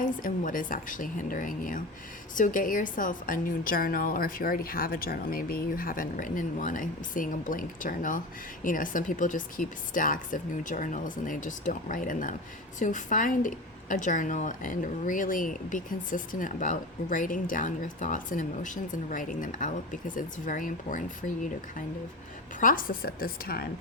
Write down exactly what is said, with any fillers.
and what is actually hindering you. So get yourself a new journal, or if you already have a journal, maybe you haven't written in one. I'm seeing a blank journal. You know, some people just keep stacks of new journals and they just don't write in them. So find a journal and really be consistent about writing down your thoughts and emotions and writing them out, because it's very important for you to kind of process at this time.